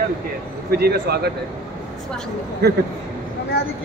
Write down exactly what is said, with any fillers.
Fiji का स्वागत है।